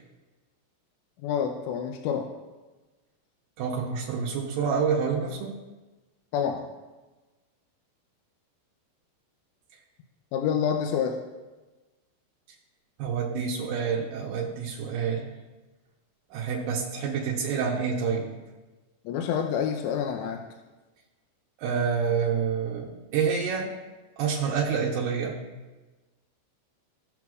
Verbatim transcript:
غلط، هو المشتري. كوكب مشتري بيسوق بسرعة أوي حوالين نفسه. طبعا. طب يلا عدي سؤال. أودي سؤال أودي سؤال أحب، بس تحب تتسأل عن إيه طيب؟ يا باشا عدي أي سؤال أنا معاك. آه... إيه هي أشهر أكلة إيطالية؟